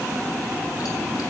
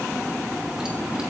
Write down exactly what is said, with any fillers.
(no speech)